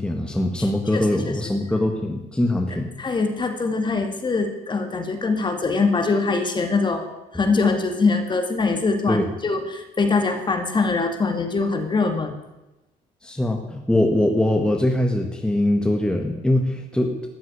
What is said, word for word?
天啊，什么什么歌都有，我什么歌都听，经常听。他也他真的他也是呃，感觉跟陶喆一样吧，就他以前那种很久很久之前的歌，现在也是突然就被大家翻唱了，然后突然间就很热门。是啊，我我我我最开始听周杰伦，因为周